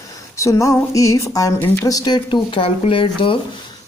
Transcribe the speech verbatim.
So now if I am interested to calculate the